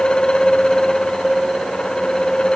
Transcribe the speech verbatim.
(no speech)